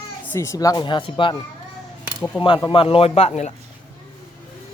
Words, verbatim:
สี่สิบลังนี่ห้าสิบบาทงบประมาณประมาณร้อยบาทนี่แหละ